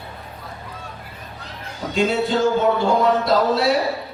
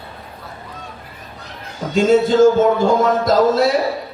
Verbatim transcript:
তিনি ছিল বর্ধমান টাউনে